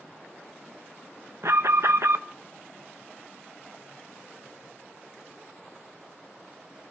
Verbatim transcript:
(no speech)